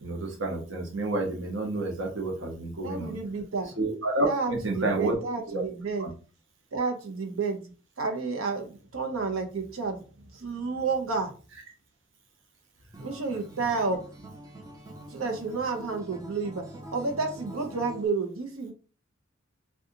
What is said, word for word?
you know, those kind of things. Meanwhile, they may not know exactly what has been Why going will on. you beat her? So at Tie that her point to in the time, bed, what tie her to what the bed, happened? tie her to the bed, carry her, turn her like a child, flog her. Make sure you tie her up so that she will not have hand to blow you back. Or better still, go to Agbero, give him